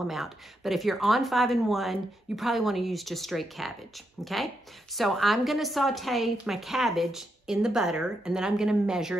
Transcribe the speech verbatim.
amount. But if you're on five and one, you probably want to use just straight cabbage, okay? So I'm going to saute my cabbage in the butter, and then I'm going to measure